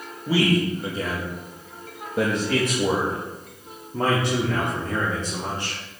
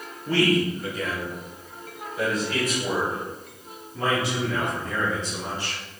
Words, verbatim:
We, again. That is its word. Mine too now from hearing it so much.